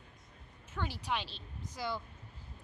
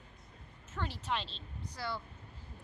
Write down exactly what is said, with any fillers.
pretty tiny. So